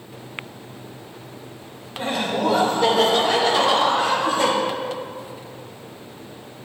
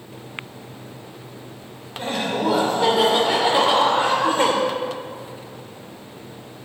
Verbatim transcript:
(no speech)